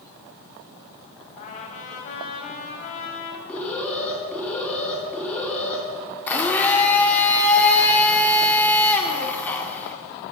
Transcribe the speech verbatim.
(no speech)